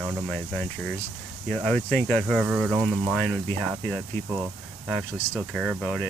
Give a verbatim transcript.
out on my adventures. Yeah, I would think that whoever would own the mine would be happy that people actually still care about it.